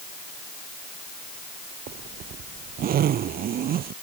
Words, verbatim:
(no speech)